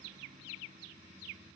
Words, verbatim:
(no speech)